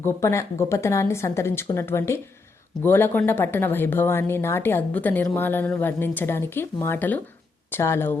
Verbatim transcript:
గొప్పన గొప్పతనాన్ని సంతరించుకున్నటువంటి గోలకొండ పట్టణ వైభవాన్ని, నాటి అద్భుత నిర్మాణాలను వర్ణించడానికి మాటలు చాలవు.